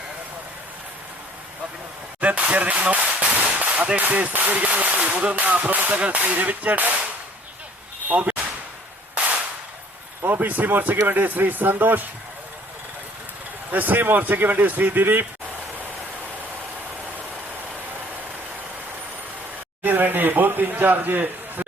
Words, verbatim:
ചേർന്നിരുന്നു. അദ്ദേഹത്തെ സ്വീകരിക്കുന്നതിൽ മുതിർന്ന പ്രവർത്തകർ ശ്രീ രവിച്ചേട്ടൻ, ഒ ബി സി മോർച്ചയ്ക്ക് വേണ്ടി ശ്രീ സന്തോഷ്, എസ് സി മോർച്ചയ്ക്ക് വേണ്ടി ശ്രീ ദിലീപ്, ഇതിനുവേണ്ടി ബൂത്ത് ഇൻചാർജ്